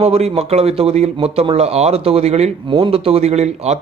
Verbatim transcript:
தருமபுரி மக்களவைத் தொகுதியில் மொத்தமுள்ள ஆறு தொகுதிகளில் மூன்று தொகுதிகளில்